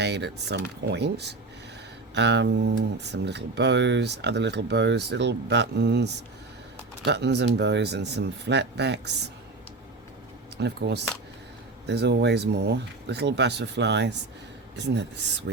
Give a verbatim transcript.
made at some point. Um, some little bows, other little bows, little buttons, buttons and bows, and some flat backs. And of course, there's always more little butterflies. Isn't that sweet?